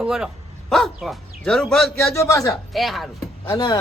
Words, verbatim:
બોલો હો જરૂર બસ કેજો પાછા એ સારું અને